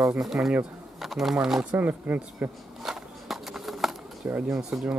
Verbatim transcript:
разных монет. Нормальные цены, в принципе. одиннадцать девяносто